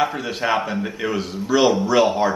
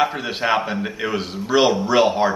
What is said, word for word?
After this happened, it was real, real hard